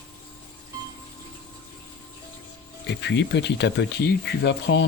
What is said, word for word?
Et puis, petit à petit, tu vas prendre